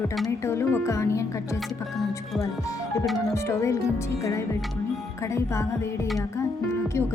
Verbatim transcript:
టమాటోలు ఒక onion cut చేసి పక్కన ఉంచుకోవాలి. ఇప్పుడు మనం స్టవ్ వెలిగించి కడాయి పెట్టుకొని కడాయి బాగా వేడి అయ్యాక ఇందులోకి ఒక